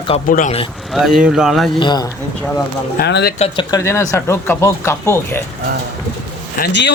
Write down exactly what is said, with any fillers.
ਕਾਬੂ ਡਾਣਾ ਹਾਂ ਜੀ ਡਾਣਾ ਜੀ ਹਾਂ ਇਨਸ਼ਾਅੱਲਾ ਇਹਨਾਂ ਦੇ ਚੱਕਰ ਦੇ ਨਾਲ ਸਾਡੋ ਕੱਪ ਕੱਪ ਹੋ ਗਿਆ ਹਾਂ ਹਾਂਜੀ।